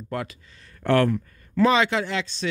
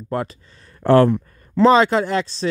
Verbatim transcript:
But um, Mark on X